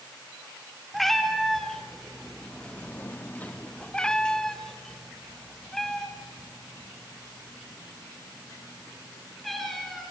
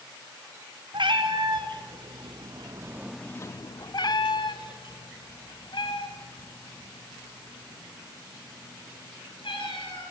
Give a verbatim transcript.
(no speech)